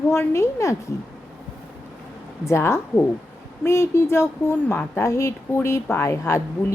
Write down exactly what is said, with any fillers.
ঘর নেই নাকি? যা হোক, মেয়েটি যখন মাথা হেঁট করে পায়ে হাত বুলিয়ে